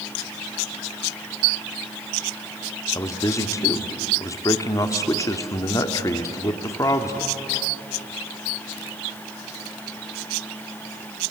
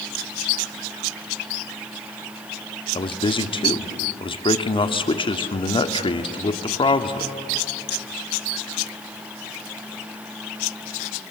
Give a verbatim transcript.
I was digging too. I was breaking off switches from the nut tree to lift the frogs up.